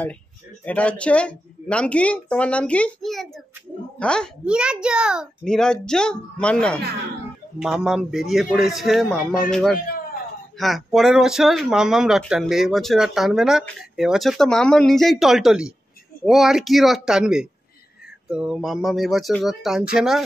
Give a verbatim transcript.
এটা হচ্ছে নাম কি তোমার নাম কি হ্যাঁ নীরাজ্য নীরাজ্য মান্না মাম্মাম বেরিয়ে পড়েছে মাম্মাম এবার হ্যাঁ পরের বছর মাম্মাম রথ টানবে এই বছর আর টানবে না এবছর তো মাম্মাম নিজেই টলটলি ও আর কি রথ টানবে তো মাম্মাম এবছর রথ টানছে না